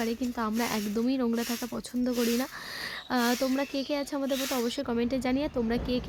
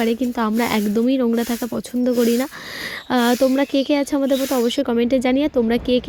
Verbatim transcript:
পারে, কিন্তু আমরা একদমই নোংরা থাকা পছন্দ করি না। তোমরা কে কে আছো আমাদের মতো অবশ্যই কমেন্টে জানিয়ে। তোমরা কে কে